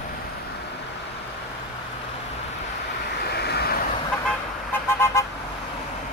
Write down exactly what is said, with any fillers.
(no speech)